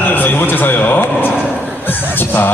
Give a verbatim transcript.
두 번째 사연. 자.